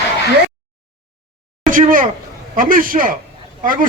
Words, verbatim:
ಸಚಿವ ಅಮಿತ್ ಶಾ ಹಾಗೂ